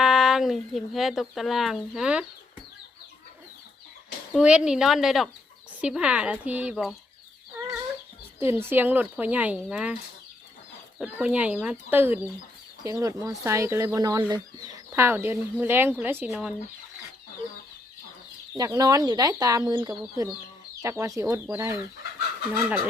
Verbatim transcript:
างนี่ทิมแค่ตกตารางฮะเวทนี่นอนได้ดอกสิบห้านาทีบอกตื่นเสียงรถพ่อใหญ่มารถพ่อใหญ่มาตื่นเสียงรถมอไซค์ก็เลยบ่นอนเลยเท่าเดียวนี่มือแรงคุณแล้วสินอนอยากนอนอยู่ได้ตามืนกับบุขึ้นจักว่าสิอดบ่ได้นอนหลับ